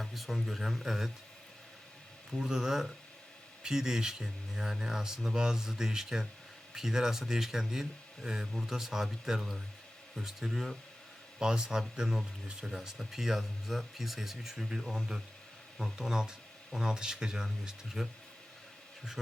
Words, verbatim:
Sanki son görevim. Evet. Burada da pi değişkenini, yani aslında bazı değişken pi'ler aslında değişken değil, e, burada sabitler olarak gösteriyor. Bazı sabitlerin olduğunu gösteriyor aslında. Pi yazdığımızda pi sayısı üç virgül on dört nokta on altı çıkacağını gösteriyor.